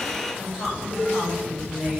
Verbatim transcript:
Tom, Tom,